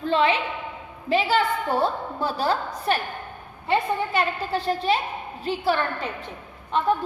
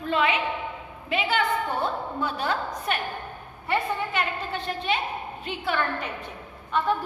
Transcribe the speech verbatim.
Floyd, megaspore, mother sale, हे सगळे character कशाचे? रिकरंट टाईपचे. आता